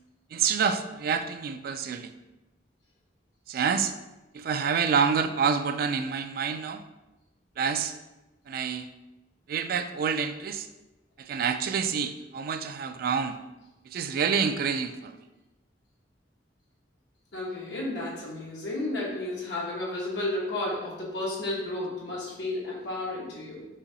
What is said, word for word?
instead of reacting impulsively. So as if I have a longer pause button in my mind now, plus when I read back old entries, I can actually see how much I have grown, which is really encouraging for me.